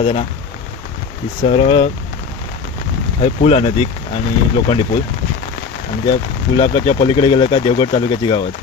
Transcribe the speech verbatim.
जाणा ही सरळ हे पूल आहे नदीक आणि लोखंडी पूल आणि त्या पुलाच्या पलीकडे गेलं का देवगड तालुक्याची गाव आहेत.